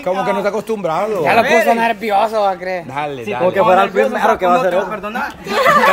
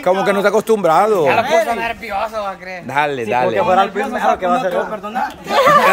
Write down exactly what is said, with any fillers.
Como que no está acostumbrado. Ya lo puso nervioso, ¿crees? Dale, dale. Porque fue nervioso, que va a ser, perdona.